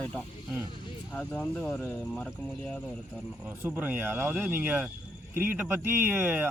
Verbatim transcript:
ஆகிட்டோம். ம் அது வந்து ஒரு மறக்க முடியாத ஒரு தருணம். சூப்பருங்க. அதாவது நீங்கள் கிரிக்கெட்டை பற்றி